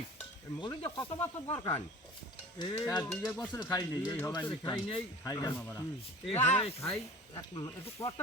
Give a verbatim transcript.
মলিতে কত বছর দরকার এই দুই বছর খাই নেই এই হবে খাই নেই খাই জামা বড় এই হবে খাই একটু কষ্ট